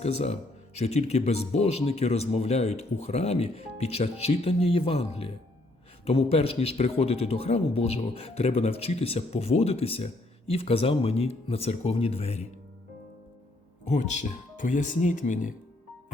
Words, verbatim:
казав, що тільки безбожники розмовляють у храмі під час читання Євангелія. Тому перш ніж приходити до храму Божого, треба навчитися поводитися, і вказав мені на церковні двері. Отче, поясніть мені,